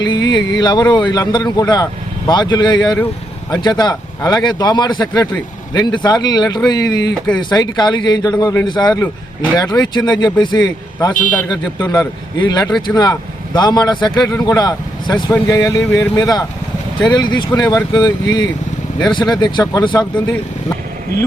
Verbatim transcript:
వీళ్ళెవరు వీళ్ళందరూ కూడా బాధ్యులుగా అయ్యారు అంచేత. అలాగే దోమాడ సెక్రటరీ రెండు సార్లు లెటర్ ఈ సైట్ ఖాళీ చేయించడం కూడా రెండు సార్లు లెటర్ ఇచ్చిందని చెప్పేసి తహసీల్దార్ గారు చెప్తున్నారు. ఈ లెటర్ ఇచ్చిన దోమాడ సెక్రటరీని కూడా సస్పెండ్ చేయాలి. వీరి మీద చర్యలు తీసుకునే వరకు ఈ నిరసన దీక్ష కొనసాగుతుంది.